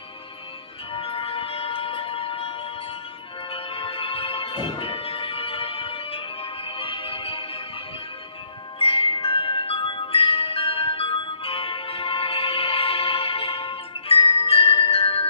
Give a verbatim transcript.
(no speech)